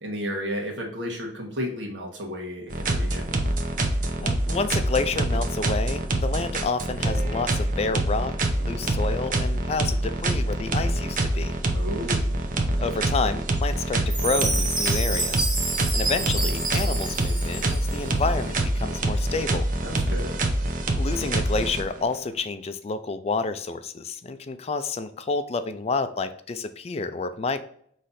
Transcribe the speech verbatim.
in the area if a glacier completely melts away in a region? Well, once a glacier melts away, the land often has lots of bare rock, loose soil, and piles of debris where the ice used to be. Oh, Over time, plants start to grow in these new areas, and eventually, animals move in as the environment becomes more stable. that's good. Losing the glacier also changes local water sources and can cause some cold loving wildlife to disappear or migrate.